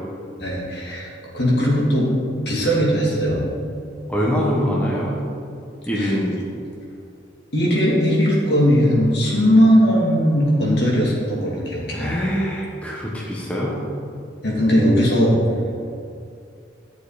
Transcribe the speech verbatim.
네. 근데 그리고 또 비싸기도 했어요. 얼마 정도 하나요? 일 인. 일 일, 일 일권이 한 십만 원 언저리였었던 걸로 기억해요. 그렇게 비싸요? 네, 근데 여기서